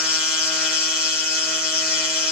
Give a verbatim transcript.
(no speech)